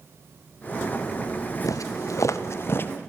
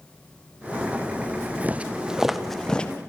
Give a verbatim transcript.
(no speech)